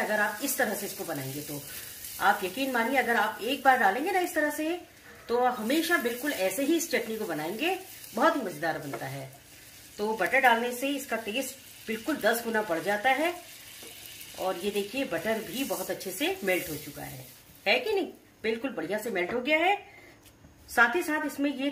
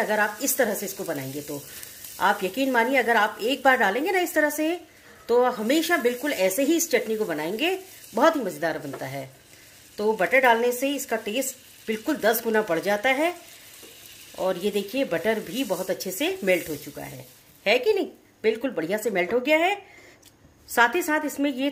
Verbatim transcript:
अगर आप इस तरह से इसको बनाएंगे तो आप यकीन मानिए, अगर आप एक बार डालेंगे ना इस तरह से, तो हमेशा बिल्कुल ऐसे ही इस चटनी को बनाएंगे, बहुत ही मजेदार बनता है। तो बटर डालने से इसका टेस्ट बिल्कुल दस गुना बढ़ जाता है। और ये देखिए बटर भी बहुत अच्छे से मेल्ट हो चुका है है कि नहीं, बिल्कुल बढ़िया से मेल्ट हो गया है। साथ ही साथ इसमें ये